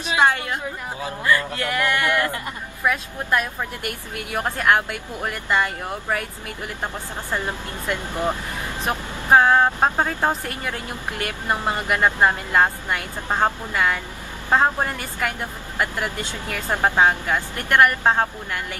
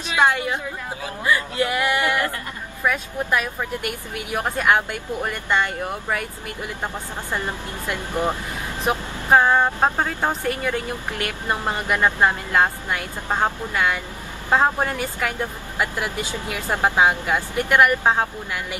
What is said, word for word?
Fresh tayo. Yes! Fresh po tayo for today's video kasi abay po ulit tayo. Bridesmaid ulit ako sa kasal ng pinsan ko. So, papakita ko sa inyo rin yung clip ng mga ganap namin last night sa pahapunan. Pahapunan is kind of a tradition here sa Batangas. Literal pahapunan, like